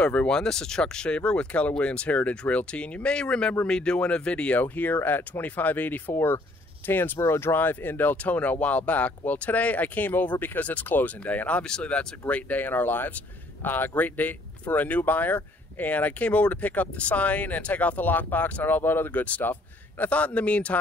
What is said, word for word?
Hello everyone, this is Chuck Shaver with Keller Williams Heritage Realty, and you may remember me doing a video here at twenty-five eighty-four Tannsboro Drive in Deltona a while back. Well, today I came over because it's closing day, and obviously that's a great day in our lives. Uh, great day for a new buyer, and I came over to pick up the sign and take off the lockbox and all that other good stuff. And I thought in the meantime,